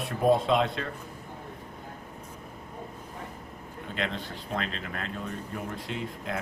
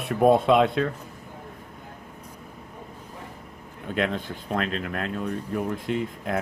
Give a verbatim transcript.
Your ball size here. Again, it's explained in the manual you'll receive. And